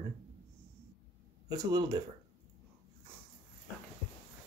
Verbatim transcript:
That's a little different.